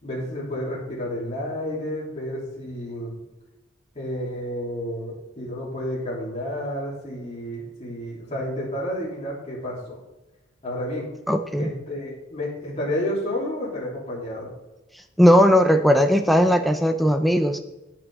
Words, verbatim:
ver si se puede respirar el aire, ver si eh, si uno puede caminar, si, si, o sea, intentar adivinar qué pasó. Ahora bien, Ok. este, ¿me, estaría yo solo o estaría acompañado? No, no, recuerda que estás en la casa de tus amigos.